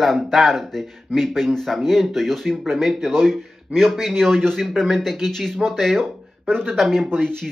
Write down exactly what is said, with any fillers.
adelantarte mi pensamiento. Yo simplemente doy mi opinión, yo simplemente aquí chismoteo, pero usted también puede chismotear.